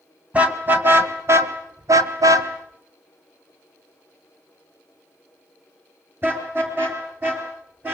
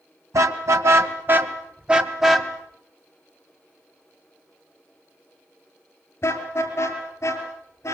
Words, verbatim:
(no speech)